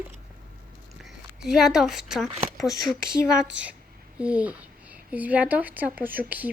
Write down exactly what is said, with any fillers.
Zwiadowca poszukiwać i zwiadowca poszukiwać